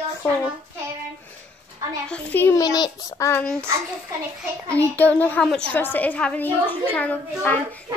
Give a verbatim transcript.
for a few minutes and you don't know how much stress it is having a YouTube channel and